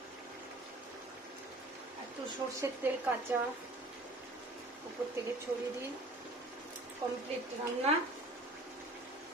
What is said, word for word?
একটু সর্ষের তেল কাঁচা উপর থেকে ছড়িয়ে দিই। কমপ্লিট রান্না।